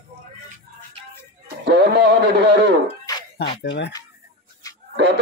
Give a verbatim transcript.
జగన్మోహన్ రెడ్డి గారు